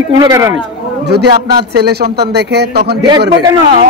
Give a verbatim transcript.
কোনো ব্যাপার নেই। যদি আপনার ছেলে সন্তান দেখে তখন কি করবে?